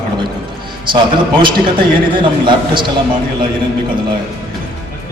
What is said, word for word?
ಮಾಡಬೇಕು ಅಂತ. ಸೊ ಅದರ ಪೌಷ್ಟಿಕತೆ ಏನಿದೆ ನಮ್ಮ ಲ್ಯಾಬ್ ಟೆಸ್ಟ್ ಎಲ್ಲ ಮಾಡಿ ಎಲ್ಲ ಏನೇನು ಬೇಕು ಅದೆಲ್ಲ